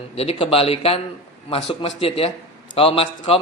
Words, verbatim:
Jadi kebalikan masuk masjid ya. Kalau mas kalau